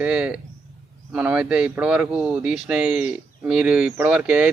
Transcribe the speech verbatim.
మనమైతే ఇప్పటివరకు తీసినవి మీరు ఇప్పటివరకు ఏ